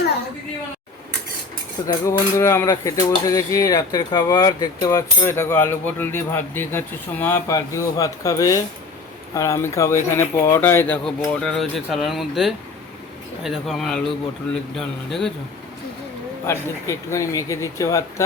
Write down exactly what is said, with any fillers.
তো দেখো বন্ধুরা, আমরা খেতে বসে গেছি রাতের খাবার। দেখতে পাচ্ছ, দেখো আলু পটল দিয়ে ভাত দিয়ে খাচ্ছে সোমা, পার্থিও ভাত খাবে আর আমি খাবো এখানে পরোটা। এই দেখো পরোটা রয়েছে থালার মধ্যে। এই দেখো আমার আলু পটলের ডালনা, দেখেছো? পার্থিকে একটুখানি মেখে দিচ্ছে ভাতটা।